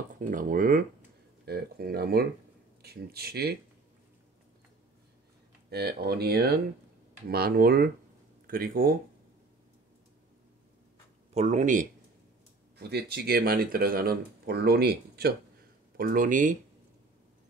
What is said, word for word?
콩나물, 예, 콩나물, 김치, 예, 어니언, 마늘, 그리고 볼로니, 부대찌개에 많이 들어가는 볼로니 있죠? 볼로니,